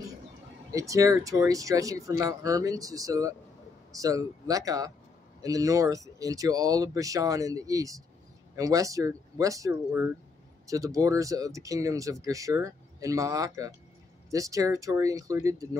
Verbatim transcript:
a territory stretching from Mount Hermon to Seleka in the north, into all of Bashan in the east, and westward, westward to the borders of the kingdoms of Geshur and Maacah. This territory included the